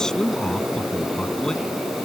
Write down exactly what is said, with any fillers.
smooth off the whole puck away.